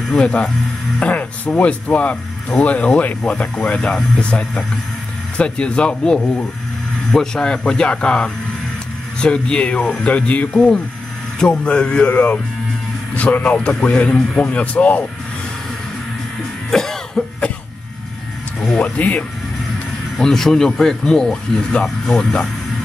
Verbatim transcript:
ну, это свойства лейбла такое, да, писать так. Кстати, за облогу большая подяка Сергею Гордеюку. «Темная вера». Журнал такой, я не помню, отсылал. Вот, и он еще у него проект Молох есть, да, вот, да.